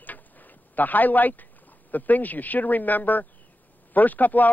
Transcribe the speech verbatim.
to highlight the things you should remember first couple hours